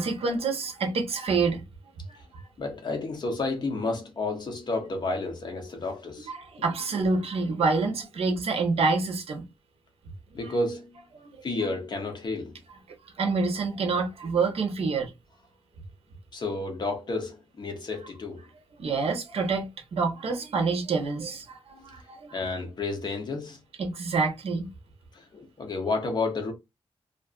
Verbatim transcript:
Sequences, ethics fade. But I think society must also stop the violence against the doctors Absolutely. Violence breaks the entire system, because fear cannot heal. and medicine cannot work in fear. So doctors need safety too. Yes, protect doctors, punish devils. And praise the angels. Exactly. Okay, what about the